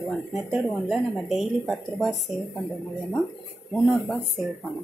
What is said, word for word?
One method ஒன்ல நம்ம daily பத்து ரூபாய் சேவ் பண்ணுற மூலயமா முந்நூறுரூபா சேவ் பண்ணலாம்.